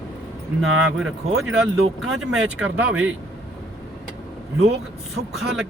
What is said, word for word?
ਨਾ ਕੋਈ ਰੱਖੋ ਜਿਹੜਾ ਲੋਕਾਂ 'ਚ ਮੈਚ ਕਰਦਾ ਹੋਵੇ। ਲੋਕ ਸੌਖਾ ਲੱਗ